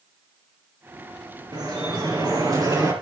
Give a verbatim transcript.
(no speech)